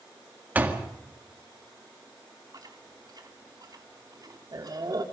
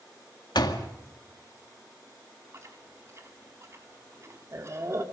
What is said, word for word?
Uh,